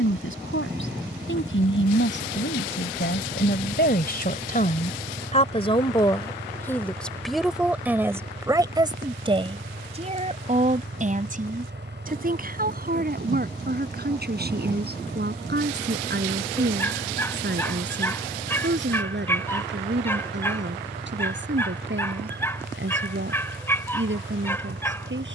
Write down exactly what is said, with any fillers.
with his corpse, thinking he must lose his death in a very short time. Papa's own boy. He looks beautiful and as bright as the day. Dear old auntie, to think how hard at work for her country she is, while I sit idle here, sighed Elsie, closing the letter after reading aloud to the assembled family as he walked either from mental space